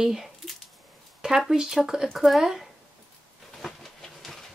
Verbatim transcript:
Cadbury's chocolate eclair.